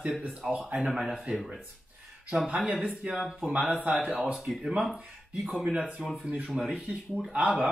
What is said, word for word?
Tipp ist auch einer meiner Favorites. Champagner, wisst ihr, von meiner Seite aus geht immer. Die Kombination finde ich schon mal richtig gut, aber